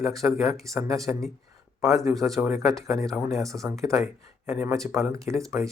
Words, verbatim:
लक्षात घ्या की संन्याशांनी पाच दिवसाच्या वर एका ठिकाणी राहू नये असा संकेत आहे. या नियमाचे पालन केलेच पाहिजे.